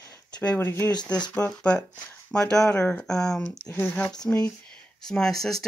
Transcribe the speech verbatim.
to be able to use this book, but my daughter, um, who helps me, is my assistant.